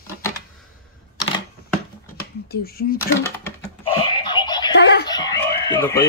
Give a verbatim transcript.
丢寻找，再来。这个可以。